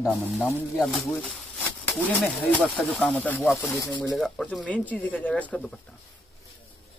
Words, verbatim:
दामन दामन की आप देखो पूरे में हैवी वर्क का जो काम होता है वो आपको देखने को मिलेगा। और जो मेन चीज देखा जाएगा इसका दुपट्टा,